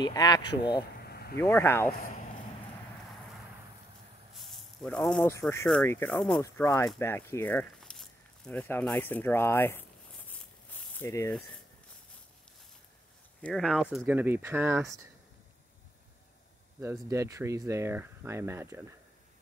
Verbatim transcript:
the actual, your house would almost for sure, you could almost drive back here. Notice how nice and dry it is. Your house is going to be past those dead trees there, I imagine.